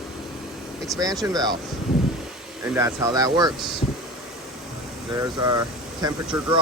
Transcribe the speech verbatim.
expansion valve. And that's how that works. There's our temperature drop.